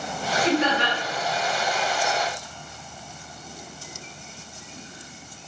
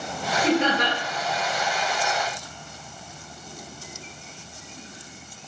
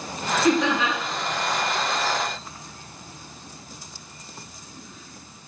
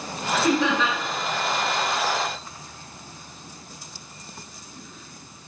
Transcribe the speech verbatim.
(no speech)